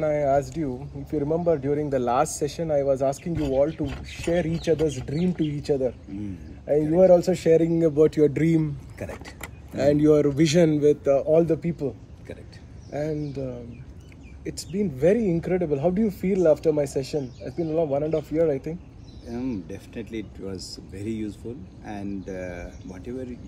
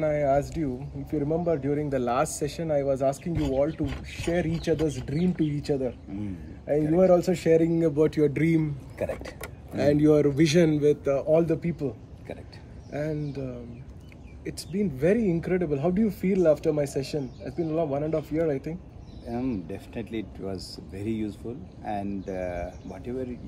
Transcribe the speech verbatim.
I asked you, if you remember during the last session, I was asking you all to share each other's dream to each other. Mm. And you are also sharing about your dream. Correct. And mm. your vision with uh, all the people. Correct. And um, it's been very incredible. How do you feel after my session? It's been around one and a half year, I think. Um, definitely it was very useful, and uh, whatever